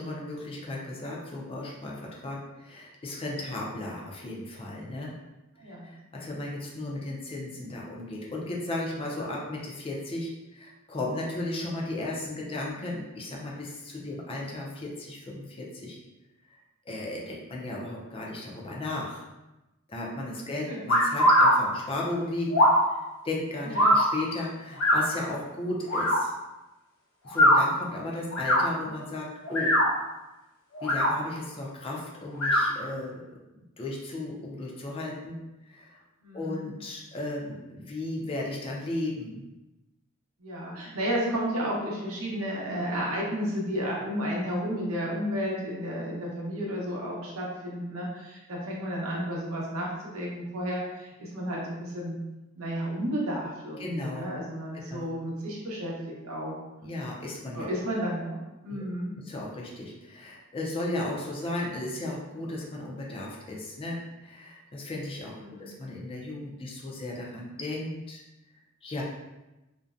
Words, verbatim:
Möglichkeit gesagt, so Bausparvertrag ist rentabler auf jeden Fall, ne? Als wenn man jetzt nur mit den Zinsen da umgeht. Und jetzt sage ich mal so ab Mitte vierzig kommen natürlich schon mal die ersten Gedanken. Ich sage mal, bis zu dem Alter vierzig, fünfundvierzig, äh, denkt man ja überhaupt gar nicht darüber nach. Da hat man das Geld, wenn man's hat, einfach im Sparbuch liegen, denkt gar nicht an Ja. später, was ja auch gut ist. So, dann kommt aber das Alter, wo man sagt: „Oh, wie lange habe ich jetzt noch Kraft, um mich, äh, durchzu um durchzuhalten Mhm. und, ähm, wie werde ich dann leben?“ Ja. Na ja, es kommt ja auch durch verschiedene, äh, Ereignisse, die, äh, um einen herum in der Umwelt, in der in der Familie oder so auch stattfinden, ne? Da fängt man dann an, über so was nachzudenken. Vorher ist man halt so 'n bisschen, na ja, unbedarft irgendwie, ne? Genau, Also, man ist genau. so mit sich beschäftigt auch. Ja, ist man So ja ist auch. man dann auch. Ja, Mhm. ist ja auch richtig. Es soll ja auch so sein. Es ist ja auch gut, dass man unbedarft ist, ne? Das finde ich auch gut, Mhm. dass man in der Jugend nicht so sehr daran denkt. Ja.